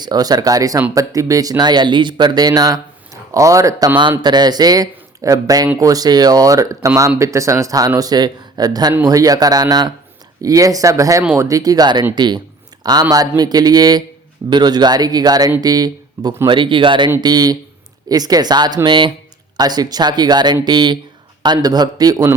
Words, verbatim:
और सरकारी संपत्ति बेचना या लीज पर देना, और तमाम तरह से बैंकों से और तमाम वित्त संस्थानों से धन मुहैया कराना, यह सब है मोदी की गारंटी। आम आदमी के लिए बेरोजगारी की गारंटी, भुखमरी की गारंटी, इसके साथ में अशिक्षा की गारंटी, अंधभक्ति उन